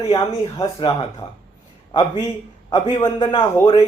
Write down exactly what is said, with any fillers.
यामी हंस रहा था। अभी अभिवंदना हो रही